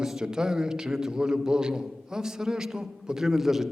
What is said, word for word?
Тайни, чинити волю Божу, а все решту потрібно для життя.